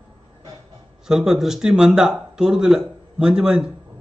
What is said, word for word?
ಸ್ವಲ್ಪ ದೃಷ್ಟಿ ಮಂದ, ತೋರುದಿಲ್ಲ, ಮಂಜು ಮಂಜು.